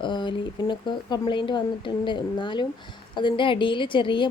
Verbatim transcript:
ലീഫിനൊക്കെ complaint വന്നിട്ടുണ്ട്. എന്നാലും അതിൻ്റെ അടിയിൽ ചെറിയ